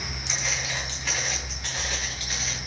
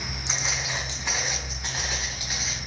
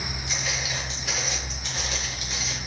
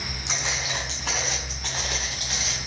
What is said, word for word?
(no speech)